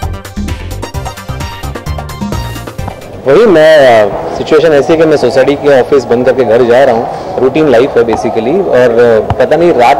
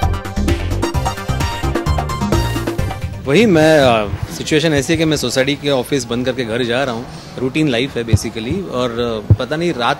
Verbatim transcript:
वही मैं सिचुएशन ऐसी है कि मैं सोसाइटी के ऑफिस बंद करके घर जा रहा हूँ, रूटीन लाइफ है बेसिकली, और पता नहीं रात